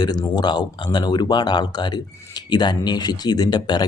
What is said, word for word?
ഒരു നൂറാവും. അങ്ങനെ ഒരുപാട് ആൾക്കാർ ഇത് അന്വേഷിച്ച് ഇതിൻ്റെ പിറകെ